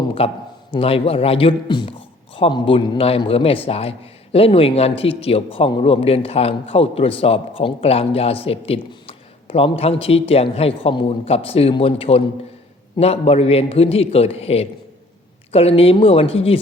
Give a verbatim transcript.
กับนายวรายุทธ์ค่อมบุญนายอำเภอแม่สายและหน่วยงานที่เกี่ยวข้องร่วมเดินทางเข้าตรวจสอบของกลางยาเสพติดพร้อมทั้งชี้แจงให้ข้อมูลกับสื่อมวลชนณบริเวณพื้นที่เกิดเหตุกรณีเมื่อวันที่